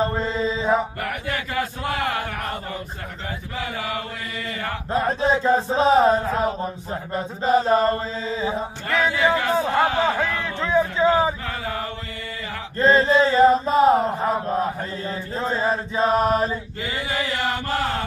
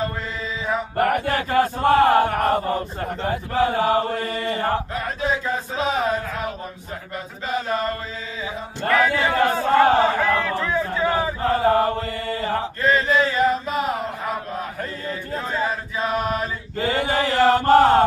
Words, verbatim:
بعد كسر العظم سحبة بلاويها بعد كسر العظم سحبة بلاويها بعد كسر العظم سحبة بلاويها قيل يا مرحبا حييتوا يا رجالي قيل يا مرحبا